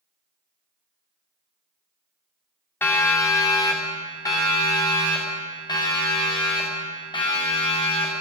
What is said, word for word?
(no speech)